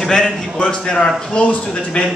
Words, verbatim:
Tibetan people works that are close to the Tibetan